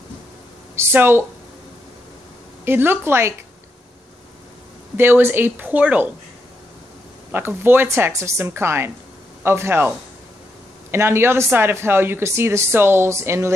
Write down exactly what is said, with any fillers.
So it looked like there was a portal, like a vortex of some kind of hell. And on the other side of hell, you could see the souls in